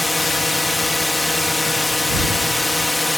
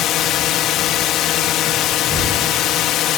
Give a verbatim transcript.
(no speech)